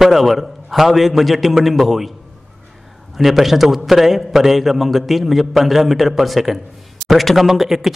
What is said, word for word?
Per hour हा वेग म्हणजे टिंबनिंब होय. आणि या प्रश्नाचं उत्तर आहे पर्याय क्रमांक तीन म्हणजे पंधरा मीटर पर सेकंद. प्रश्न क्रमांक एक